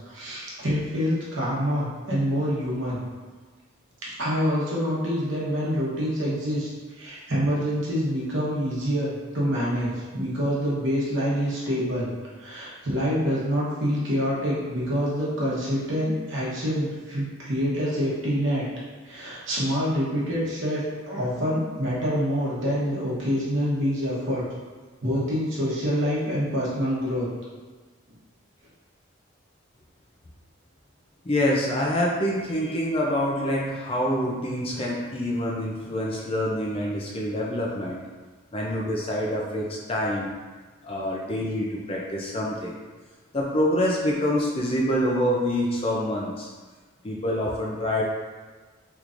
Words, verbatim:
It feels calmer and more human. I also noticed that when routines exist, emergencies become easier to manage because the baseline is stable. Life does not feel chaotic because the consistent action f- create a safety net. Small repeated steps often matter more than occasional big efforts, both in social life and personal growth. Yes, I have been thinking about like how routines can even influence learning and skill development. When you decide a fixed time uh, daily to practice something, the progress becomes visible over weeks or months. People often try